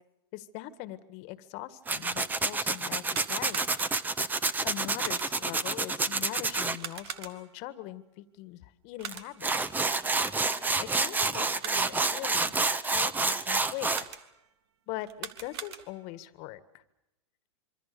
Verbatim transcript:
is definitely exhausting but also necessary. Another struggle is managing meals while juggling picky eating habits. I try to make food appealing, healthy, and quick, but it doesn't always work.